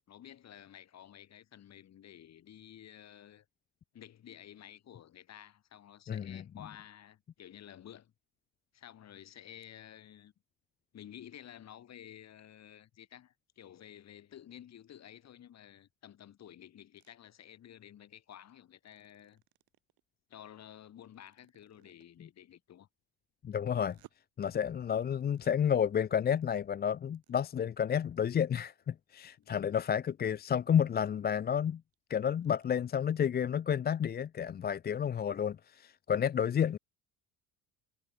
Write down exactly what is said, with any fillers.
Nó biết là mày có mấy cái phần mềm để đi ờ, nghịch địa ấy máy của người ta, xong nó Ừ. sẽ qua kiểu như là mượn, xong rồi sẽ ờ, mình nghĩ thì là nó về ờ, gì ta, kiểu về về tự nghiên cứu tự ấy thôi, nhưng mà tầm tầm tuổi nghịch nghịch thì chắc là sẽ đưa đến mấy cái quán kiểu người ta cho là buôn bán các thứ rồi để để để nghịch đúng không? Đúng rồi, nó sẽ nó sẽ ngồi bên quán net này và nó DOS bên quán net đối diện. Thằng đấy nó phái cực kỳ, xong có một lần là nó kiểu nó bật lên xong nó chơi game nó quên tắt đi ấy, cả vài tiếng đồng hồ luôn. Quán net đối diện